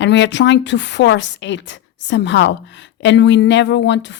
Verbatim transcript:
and we are trying to force it somehow, and we never want to